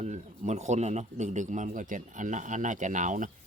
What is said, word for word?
เหมือนคนเนาะดึกๆมันก็จะอันน่าจะหนาวนะ